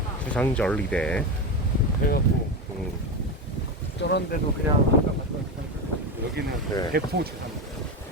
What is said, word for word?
주상절리대. 그래갖고 음. 저런 데도 그냥 아까 말씀하신 여기는 네. 대포 주상.